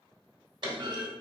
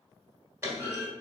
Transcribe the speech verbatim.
(no speech)